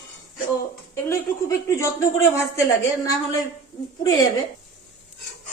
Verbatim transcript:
তো এগুলো একটু খুব একটু যত্ন করে ভাজতে লাগে, না হলে পুড়ে যাবে।